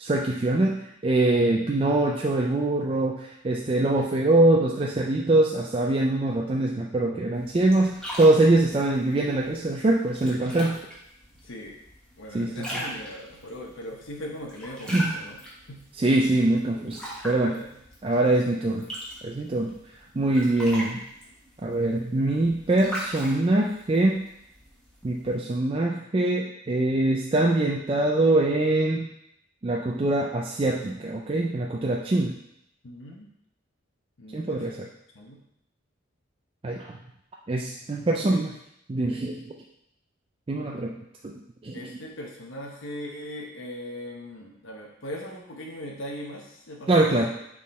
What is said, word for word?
Shrek y Fiona, eh, Pinocho, el burro, este, el lobo feroz, los tres cerditos, hasta habían unos ratones, me acuerdo que eran ciegos, todos ellos estaban viviendo en la casa de Shrek, por eso le encontraron. Sí, bueno, sí, sí. Pero, pero sí fue como que medio confuso, ¿no? Sí, sí, muy confuso. Pero bueno, ahora es mi turno, es mi turno. Muy bien. A ver, mi personaje, mi personaje eh, está ambientado en la cultura asiática, ¿ok? En la cultura china. ¿Quién podría ser? Ahí. Es un personaje. Dime. Dime una pregunta. Este personaje, eh, a ver, ¿podrías dar un pequeño detalle más? Claro, claro.